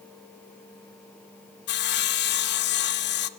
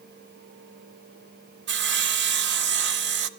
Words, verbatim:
(no speech)